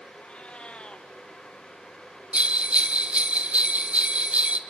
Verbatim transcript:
(no speech)